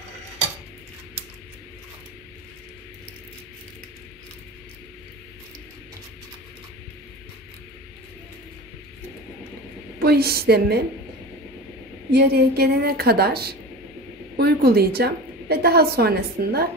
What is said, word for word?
Bu işlemi yarıya gelene kadar uygulayacağım ve daha sonrasında